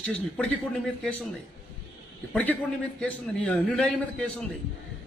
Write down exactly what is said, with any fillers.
చేసిన ఇప్పటికీ కూడా నీ మీద కేసు ఉంది, ఇప్పటికీ కూడా నీ మీద కేసు ఉంది, నీ అనుయాయుల మీద కేసు ఉంది.